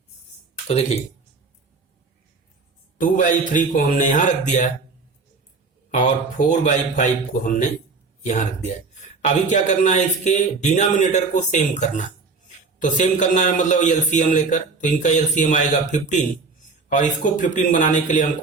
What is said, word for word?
तो देखिए two by three को हमने यहां रख दिया है और फोर बाई फाइव को हमने यहां रख दिया है। अभी क्या करना है, इसके डिनोमिनेटर को सेम करना है। तो सेम करना है मतलब एलसीएम लेकर, तो इनका एलसीएम आएगा फिफ्टीन और इसको फिफ्टीन बनाने के लिए हमको